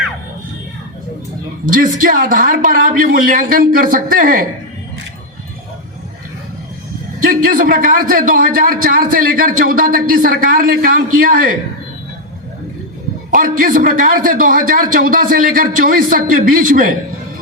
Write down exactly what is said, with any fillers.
जिसके आधार पर आप ये मूल्यांकन कर सकते हैं कि किस प्रकार से दो हज़ार चार से लेकर चौदह तक की सरकार ने काम किया है और किस प्रकार से दो हज़ार चौदह से लेकर चौबीस तक के बीच में